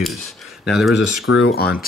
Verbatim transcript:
use. Now there is a screw on